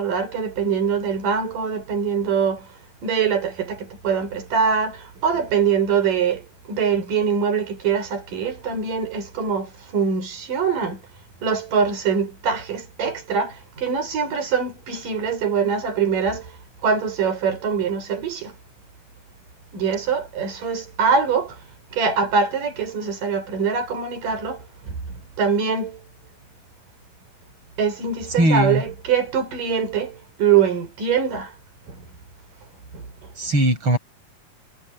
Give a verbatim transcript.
que dependiendo del banco, dependiendo de la tarjeta que te puedan prestar o dependiendo de, del bien inmueble que quieras adquirir, también es como funcionan los porcentajes extra que no siempre son visibles de buenas a primeras cuando se oferta un bien o servicio. Y eso, eso es algo que, aparte de que es necesario aprender a comunicarlo, también es indispensable sí. que tu cliente lo entienda. Sí, como